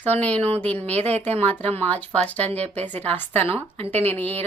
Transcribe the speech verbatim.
So నేను దీని మీద అయితే మాత్రం మార్చ్ ఫస్ట్ అని చెప్పేసి రాస్తాను. అంటే నేను ఏ